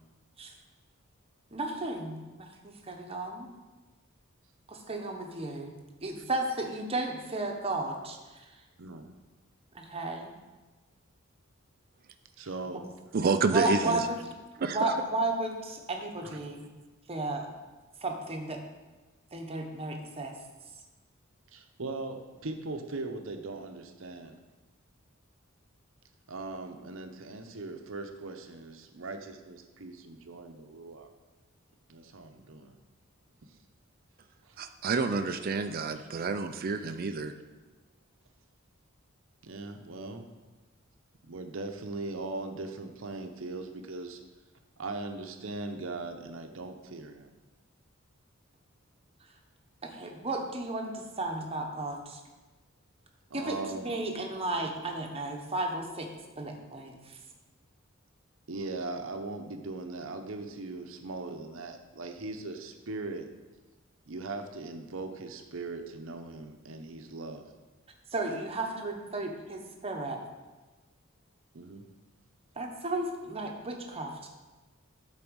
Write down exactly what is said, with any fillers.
Nothing. Nothing's going on. What's going on with you? It says that you don't fear God. No. Okay. So, welcome why, to atheism. Why, why, why would anybody fear something that they don't know exists? Well, people fear what they don't understand. Um, and then to answer your first question is righteousness, peace, and joy in the Ruach. That's how I'm doing. I don't understand God, but I don't fear him either. Yeah, well, we're definitely all on different playing fields because I understand God and I don't fear him. Okay, what do you understand about God? Give it um, to me in like, I don't know, five or six bullet points. Yeah, I won't be doing that. I'll give it to you smaller than that. Like, he's a spirit. You have to invoke his spirit to know him, and he's love. Sorry, you have to invoke his spirit? Mm-hmm. That sounds like witchcraft.